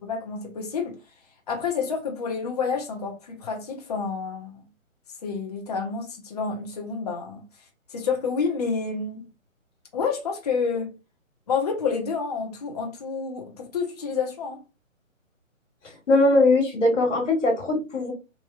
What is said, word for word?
Je vois pas comment c'est possible. Après, c'est sûr que pour les longs voyages, c'est encore plus pratique. Enfin, c'est littéralement, si tu vas en une seconde, ben, c'est sûr que oui, mais ouais, je pense que, bon, en vrai, pour les deux, hein, en tout, en tout, pour toute utilisation, hein. Non, non, non, mais oui, je suis d'accord. En fait, il y a trop de pouvoirs.